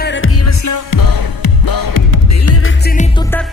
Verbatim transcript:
(no speech)